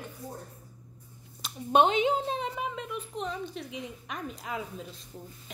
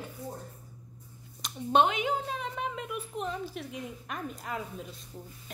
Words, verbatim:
Boy, you don't know about middle school. I'm just getting, I'm out of middle school.